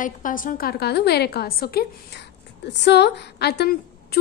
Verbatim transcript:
Bike pass car కాదు, వేరే cars. Okay, so అతను